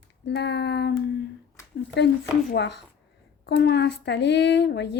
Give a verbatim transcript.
Là, donc là, il nous faut voir comment installer. Vous voyez,